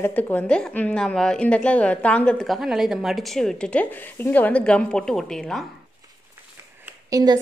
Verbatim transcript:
இடத்துக்கு வந்து நம்ம இந்த இடத்துல தாங்கிறதுக்காக நல்லா இதை மடித்து விட்டுட்டு இங்கே வந்து கம் போட்டு ஒட்டிடலாம். இந்த